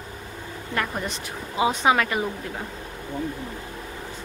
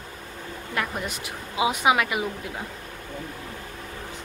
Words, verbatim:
দেখো just awesome একটা look দিবা।